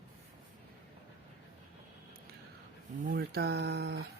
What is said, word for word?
Multa